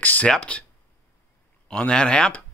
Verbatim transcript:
Except on that app,